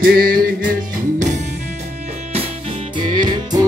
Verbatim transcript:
que Jesús, que